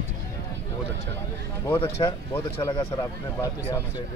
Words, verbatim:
बहुत अच्छा बहुत अच्छा बहुत अच्छा लगा सर, आपने बात किया आपसे।